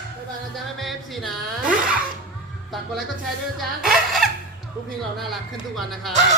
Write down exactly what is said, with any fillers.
บ๊ายบายนะจ๊ะแม่เอฟซีนะฝากกดไลค์กดแชร์ด้วยนะจ๊ะลูกพิงเราน่ารักขึ้นทุกวันนะคะ